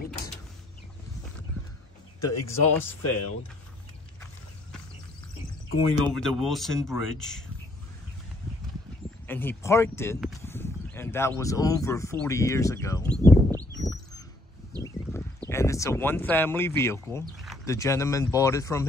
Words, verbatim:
The exhaust failed. Going over the Wilson Bridge. And he parked it, and that was over forty years ago. And it's a one family vehicle. The gentleman bought it from